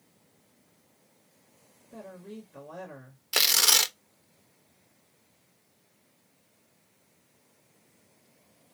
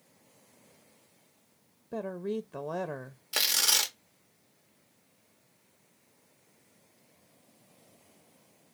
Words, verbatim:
Better read the letter.